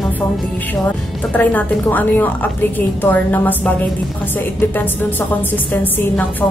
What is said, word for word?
ng foundation. Tatry natin kung ano yung applicator na mas bagay dito kasi it depends dun sa consistency ng foundation.